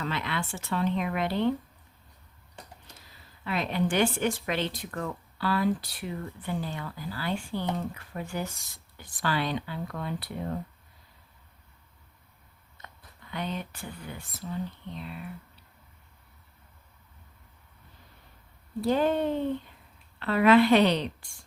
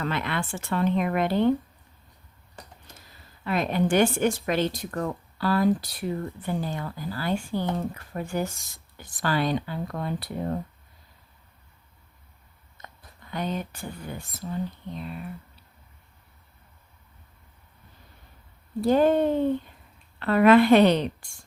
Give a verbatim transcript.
Got my acetone here ready. All right, and this is ready to go onto the nail. And I think for this design, I'm going to apply it to this one here. Yay! All right.